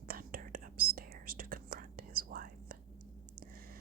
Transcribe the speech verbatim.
thundered upstairs to confront his wife.